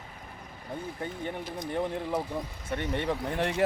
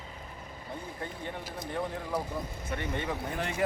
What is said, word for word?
ಮೈ ಕೈ ಏನಿಲ್ಲ ಮೇವು ನೀರಿಲ್ಲ ಅವಕ್ಕೆ ಸರಿ ಮೇಯ್ಬೇಕು ಮೈ ನೋವಿಗೆ